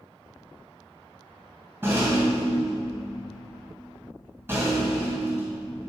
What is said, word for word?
(no speech)